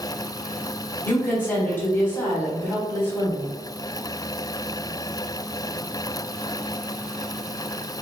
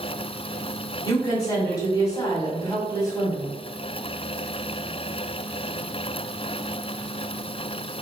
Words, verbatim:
You can send her to the asylum, helpless women.